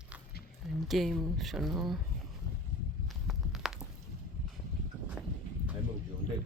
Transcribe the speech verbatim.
게임 쇼노